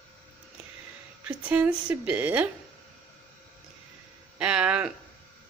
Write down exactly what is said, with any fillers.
pretends to be. Uh,